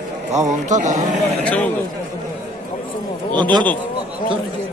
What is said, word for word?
Ha, onu da da. Kaç oldu? on dört.